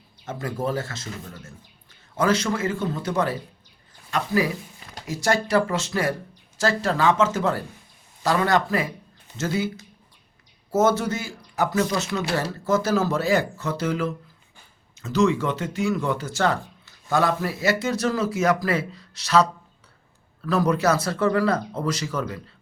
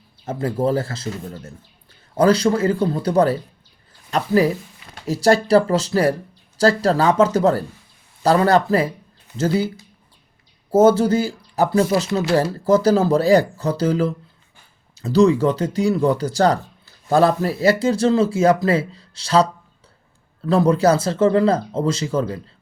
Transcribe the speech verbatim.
আপনি গ লেখা শুরু করে দেন। অনেক সময় এরকম হতে পারে আপনি এই চারটা প্রশ্নের চারটা না পারতে পারেন, তার মানে আপনি যদি ক যদি আপনি প্রশ্ন দেন কতে নম্বর এক, খতে হইল দুই, গতে তিন, গতে চার, তাহলে আপনি একের জন্য কি আপনি সাত নম্বরকে আনসার করবেন না? অবশ্যই করবেন।